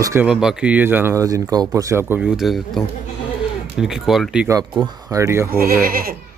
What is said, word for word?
उसके बाद बाकी ये जानवर है जिनका ऊपर से आपको व्यू दे देता हूँ, इनकी क्वालिटी का आपको आइडिया हो जाएगा।